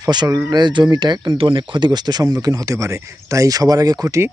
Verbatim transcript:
ফসলের জমিটা কিন্তু অনেক ক্ষতিগ্রস্ত সম্মুখীন হতে পারে। তাই সবার আগে খুঁটি